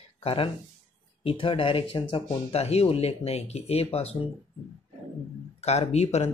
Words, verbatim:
कारण इथं डायरेक्शनचा कोणताही उल्लेख नाही की ए पासून कार बी पर्यंत